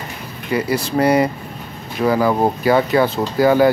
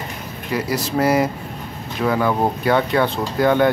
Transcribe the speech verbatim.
कि इसमें जो है ना वो क्या क्या सूरत हाल है।